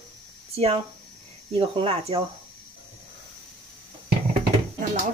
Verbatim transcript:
姜，一个红辣椒。那老